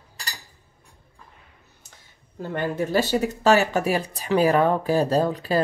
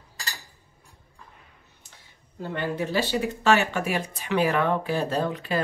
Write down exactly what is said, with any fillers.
انا ما نديرلاش هذيك الطريقه ديال التحميره وكذا والكلام